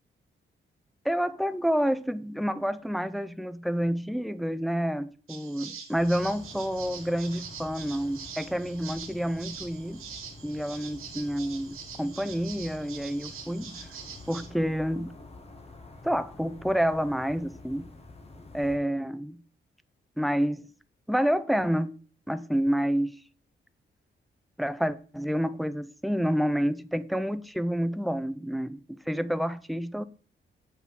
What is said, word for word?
Eu até gosto, eu ma- gosto mais das músicas antigas, né? Tipo, mas eu não sou grande fã, não. É que a minha irmã queria muito ir e ela não tinha companhia, e aí eu fui, porque, sei lá, por, por ela mais, assim. Mas valeu a pena, assim, mas para fazer uma coisa assim, normalmente tem que ter um motivo muito bom, né? Seja pelo artista